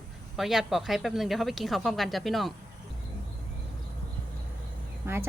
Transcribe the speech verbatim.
ขออนุญาตปอกไข่แป๊บนึงเดี๋ยวเขาไปกินข้าวพร้อมกันจ้ะพี่น้องมาจ้ะ